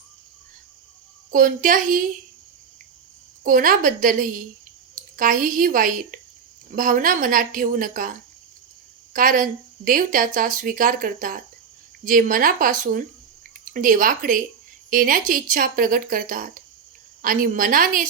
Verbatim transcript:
कोणत्याही कोणाबद्दलही काहीही वाईट भावना मनात ठेवू नका, कारण देव त्याचा स्वीकार करतात. जे मनापासून देवाकडे येण्याची इच्छा प्रगट करतात आणि मनाने